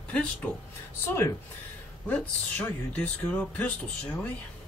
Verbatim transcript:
pistol. So let's show you this good old pistol, shall we?